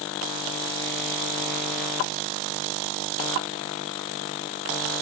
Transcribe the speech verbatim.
(no speech)